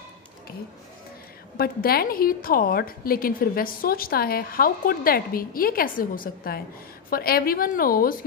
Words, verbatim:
okay. But then he thought, लेकिन फिर वह सोचता है, हाउ कुड दैट बी, ये कैसे हो सकता है, फॉर एवरी वन नोज